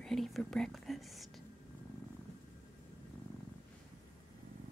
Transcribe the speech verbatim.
Ready for breakfast?